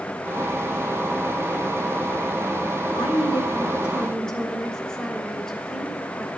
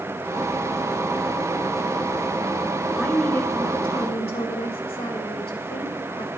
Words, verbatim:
One big part in mental health is awareness of